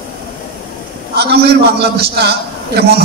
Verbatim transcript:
আগামীর বাংলাদেশটা কেমন